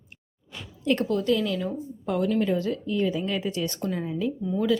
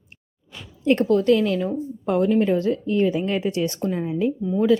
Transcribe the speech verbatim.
ఇకపోతే నేను పౌర్ణమి రోజు ఈ విధంగా అయితే చేసుకున్నానండి. మూడు